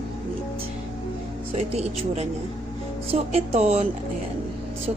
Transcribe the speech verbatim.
Wait. So, ito yung itsura niya. So, ito, ayan. So,